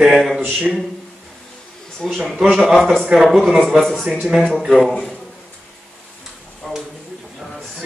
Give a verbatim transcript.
«Состояние души». Слушаем тоже авторская работа, называется «Sentimental Girl».